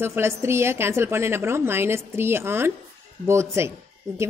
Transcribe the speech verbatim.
So plus three cancel பண்ண என்ன பண்ணுவோம் minus three on both side. Okay.